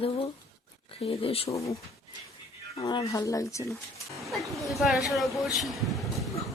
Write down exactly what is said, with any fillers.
দেবো, খেয়ে দিয়ে শোবো, আমার ভাল লাগছে না, এবার আসলে বসি।